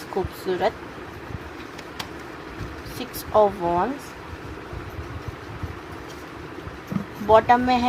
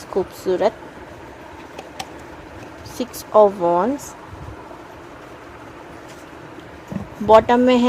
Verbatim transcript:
खूबसूरत six of wands. Bottom में है